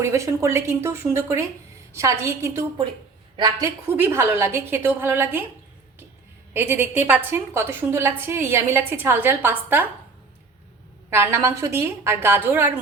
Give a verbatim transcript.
পরিবেশন করলে কিন্তু সুন্দর করে সাজিয়ে কিন্তু রাখলে খুবই ভালো লাগে, খেতেও ভালো লাগে। এই যে দেখতেই পাচ্ছেন কত সুন্দর লাগছে, ইয়ামি লাগছে ঝাল ঝাল পাস্তা রান্না মাংস দিয়ে, আর গাজর আর